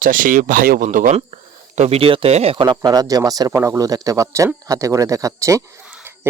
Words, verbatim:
চাষি ভাই ও বন্ধুগণ, তো ভিডিওতে এখন আপনারা যে মাছের পোনাগুলো দেখতে পাচ্ছেন হাতে করে দেখাচ্ছি,